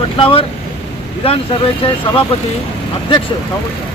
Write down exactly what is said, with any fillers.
पटलावर विधानसभेचे सभापती अध्यक्ष